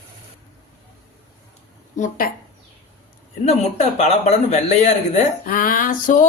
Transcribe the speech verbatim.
முட்டை. என்ன முட்டை பல பலன்னு வெள்ளையா இருக்குது? ஆ சோ